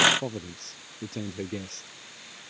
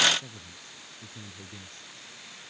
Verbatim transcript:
Providence returned her guest.